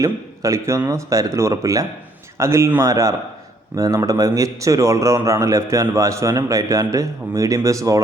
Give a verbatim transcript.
ും കളിക്കുമെന്ന കാര്യത്തിൽ ഉറപ്പില്ല. അഖിൽ മാരാർ നമ്മുടെ മികച്ച ഒരു ഓൾറൗണ്ടറാണ്. Left hand ബാറ്റ്സ്മാനും right hand medium pace bowler